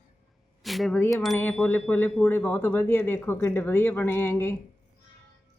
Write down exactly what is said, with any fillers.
ਕਿੱਡੇ ਵਧੀਆ ਬਣੇ ਆ, ਪੋਲੇ ਪੋਲੇ ਪੂੜੇ ਬਹੁਤ ਵਧੀਆ, ਦੇਖੋ ਕਿੱਡੇ ਵਧੀਆ ਬਣੇ ਹੈਗੇ।